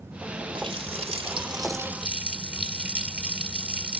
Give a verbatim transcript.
(no speech)